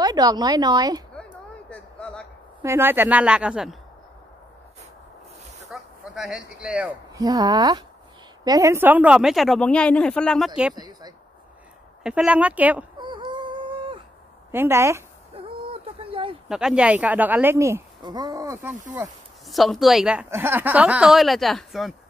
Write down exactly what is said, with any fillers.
โอ้ยดอกน้อยน้อยน้อยน้อยแต่น่ารักอ่ะสันคนไทยเห็นอีกแล้วอย่าแม่เห็นสองดอกไม่จากดอกบางใหญ่นึงให้ฝรั่งมาเก็บให้ฝรั่งมาเก็บเลี้ยงได้ดอกอันใหญ่กับดอกอันเล็กนี่โอ้โหสองตัวสองตัวอีกแล้วสองตัวเลยจ้ะ